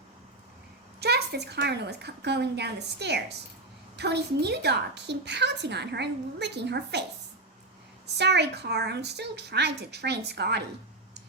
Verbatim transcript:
Just as Carmen was going down the stairs, Tony's new dog came pouncing on her and licking her face. "Sorry, Car, I'm still trying to train Scotty."